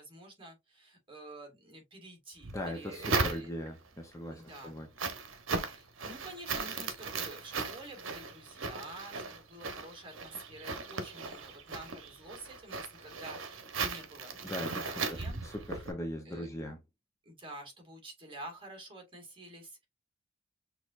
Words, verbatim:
возможно, э, перейти Да, это или, супер идея. Я согласен с да. тобой. Ну, конечно, нужно, чтобы в школе были друзья, чтобы была хорошая атмосфера. Это очень важно. Вот нам повезло с этим, у нас никогда не было Да, это никаких супер. проблем. Супер, когда есть Э, друзья. Да, чтобы учителя хорошо относились.